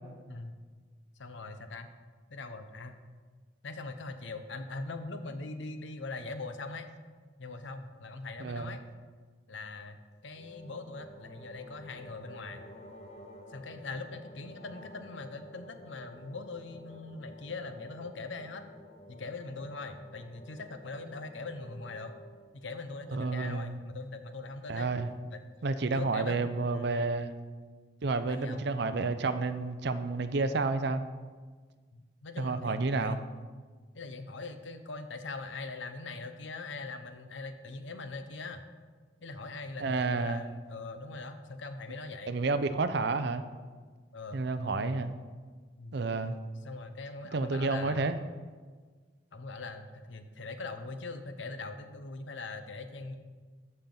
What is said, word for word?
Ừ. Xong rồi sao ta, tới đâu rồi à, nói xong rồi cái hồi chiều anh anh lúc lúc mình đi đi đi gọi là giải bùa xong ấy, giải bùa xong là ông thầy nó mới nói À, là cái bố tôi á là hiện giờ đây có hai người bên ngoài. Xong cái là lúc đấy cái kiểu như cái tin cái tin mà cái tin tức mà bố tôi này kia là mẹ tôi không có kể với ai hết, chỉ kể với mình tôi thôi, tại vì chưa xác thực mà đâu đâu phải kể bên người ngoài đâu, chỉ kể với mình tôi để tôi điều tra thôi, ờ, mà tôi mà tôi lại không tin trời ấy. ơi, là, là chị là đang chưa kể hỏi về bên về chị hỏi về về gì chị đang không. hỏi về chồng này, chồng này kia sao hay sao? Nói Đang chung hỏi, hỏi thì như thế thì nào? cái là dạng hỏi cái coi tại sao mà ai lại làm cái này rồi kia, ai lại làm mình, ai lại tự nhiên ém mình rồi kia, thế là hỏi ai là người mà À, ờ đúng rồi đó, xong cái ông thầy mới nói tại vậy. vì mấy ông bị khó thở hả? Nên Ờ. đang hỏi hả? Ừ, Xong rồi cái ông, thế ông mà mới tự nhiên bảo ông nói là thế. ông bảo là thì, thì phải có đầu đuôi chứ, phải kể từ đầu tới đuôi chứ phải là kể trang